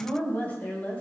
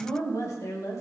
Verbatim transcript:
Nor was there less